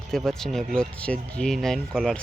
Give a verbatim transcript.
দেখতে পাচ্ছেন এগুলো হচ্ছে জি নাইন কলার